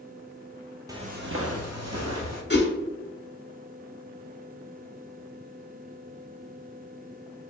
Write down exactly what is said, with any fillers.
(no speech)